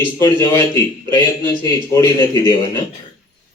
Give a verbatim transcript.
નિષ્ફળ જવાથી પ્રયત્ન છે એ છોડી નથી દેવાના.